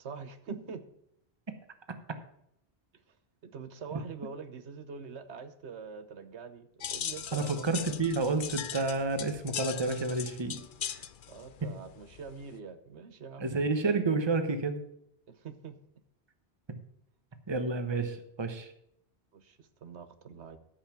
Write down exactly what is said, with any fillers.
صح. انت بتسوحني، بقولك دي ساسي تقول لي لا عايز ت- ترجعني، قول لي انت انا بقى. فكرت فيها قلت بتاع الاسم غلط يا باشا ماليش فيه. اه انت هتمشيها ميري يعني، ماشي يا عم. زي شركة وشركة كده. يلا يا باشا خش. خش استنى اختار لعيب.